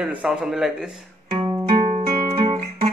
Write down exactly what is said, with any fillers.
It will sound something like this.